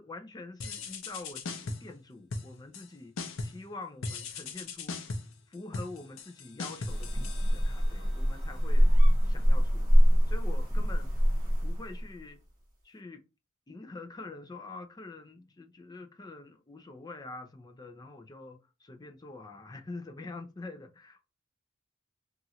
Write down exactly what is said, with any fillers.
完全是依照我自己店主，我们自己希望我们呈现出符合我们自己要求的品质的咖啡，我们才会想要出。所以我根本不会去去迎合客人说啊，客人就觉得客人无所谓啊什么的，然后我就随便做啊，还是怎么样之类的。